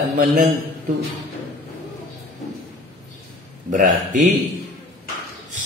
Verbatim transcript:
menentu. Berarti